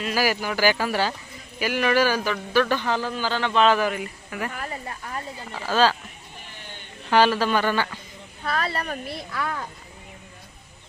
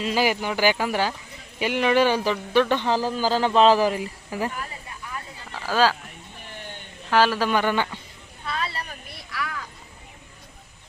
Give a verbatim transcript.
ಸಣ್ಣಗೈತೆ ನೋಡ್ರಿ. ಯಾಕಂದ್ರೆ ಎಲ್ಲಿ ನೋಡಿದ್ರೆ ದೊಡ್ಡ ದೊಡ್ಡ ಹಾಲದ ಮರನ ಭಾಳ ಅದಾವ್ರಿ ಇಲ್ಲಿ. ಅದ ಅದ ಹಾಲದ ಮರನ.